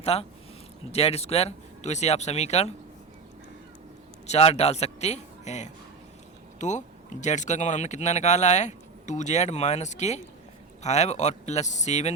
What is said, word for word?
था Z square, तो इसे आप समीकरण चार डाल सकते हैं। तो जेड स्क्वायर का मान हमने कितना निकाला है, टू जेड माइनस के फाइव और प्लस सेवन